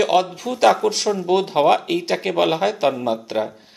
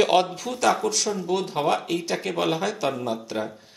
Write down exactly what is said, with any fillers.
অদ্ভুত আকর্ষণ বোধ হওয়া, এইটাকে বলা হয় তন্মাত্রা।